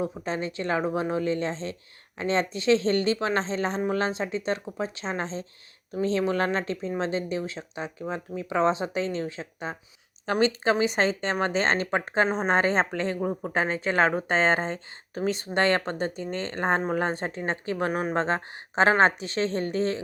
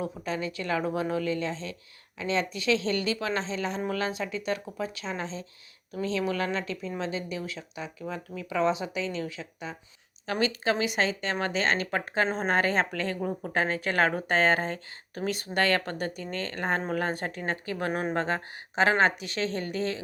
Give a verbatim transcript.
फुटाण्याचे लाडू बनवलेले आहे आणि अतिशय हेल्दी पण आहे. लहान मुलांसाठी तर खूपच छान आहे. तुम्ही हे मुलांना टिफिनमध्ये देऊ शकता किंवा तुम्ही प्रवासातही नेऊ शकता. कमीत कमी साहित्यामध्ये आणि पटकन होणारे आपले हे गुळ फुटाण्याचे लाडू तयार आहे. तुम्ही सुद्धा या पद्धतीने लहान मुलांसाठी नक्की बनवून बघा, कारण अतिशय हेल्दी